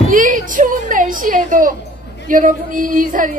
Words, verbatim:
이 추운 날씨에도 여러분이 이 자리에